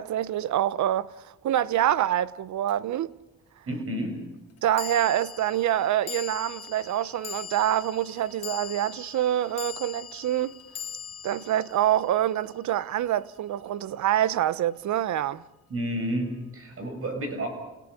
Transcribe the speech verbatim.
tatsächlich auch äh, hundert Jahre alt geworden. Mhm. Daher ist dann hier äh, ihr Name vielleicht auch schon, und da vermute ich halt diese asiatische äh, Connection, dann vielleicht auch äh, ein ganz guter Ansatzpunkt aufgrund des Alters jetzt, ne? Ja. Mhm. Aber mit,